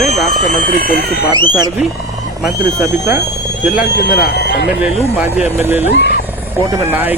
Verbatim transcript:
రాష్ట్ర మంత్రి కొలుసు పార్థసారథి, మంత్రి సబిత, జిల్లాకు చెందిన ఎమ్మెల్యేలు, మాజీ ఎమ్మెల్యేలు, కూటమి నాయకులు